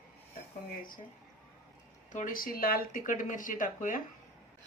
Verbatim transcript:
टाकून घ्यायचे. थोडीशी लाल तिखट मिरची टाकूया.